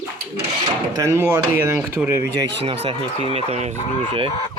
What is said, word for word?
Ten młody jeden, który widzieliście na ostatnim filmie, to on jest duży.